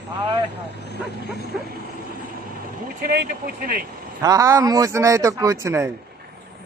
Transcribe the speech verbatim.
पूछ नहीं तो कुछ नहीं। हाँ, मूछ नहीं तो कुछ नहीं।